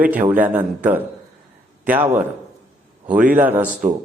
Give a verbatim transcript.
ठेवल्यानंतर त्यावर होळीला रचतो